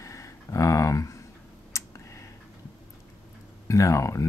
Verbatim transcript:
Um, no,